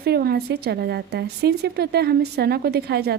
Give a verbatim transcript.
फिर वहाँ से चला जाता है। सीन शिफ्ट होता है, हमें सना को दिखाया जाता है